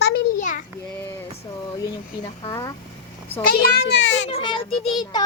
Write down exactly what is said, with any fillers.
pamilya. Yes. So, yun yung pinaka... So, kailangan. Sino healthy dito?